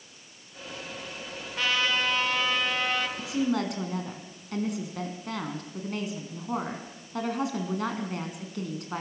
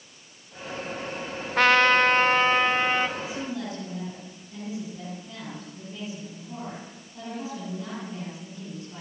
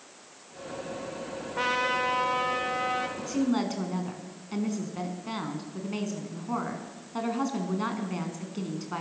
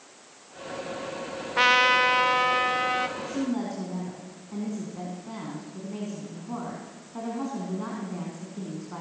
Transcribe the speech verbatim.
Soon led to another, and Missus Bennet found, with amazement and horror, that her husband would not advance a guinea to buy